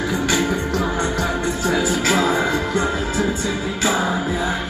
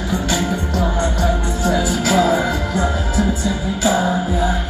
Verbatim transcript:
Tempting me